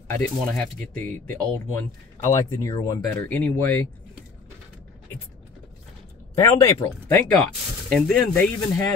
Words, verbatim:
I didn't want to have to get the, the old one. I like the newer one better anyway. It's found April, thank God. And then they even had